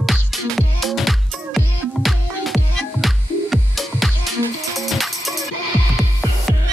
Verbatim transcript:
(no speech)